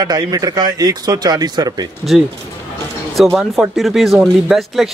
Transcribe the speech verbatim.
ढाई मीटर का एक सौ चालीस रुपए जी। So one forty rupees only. Best collection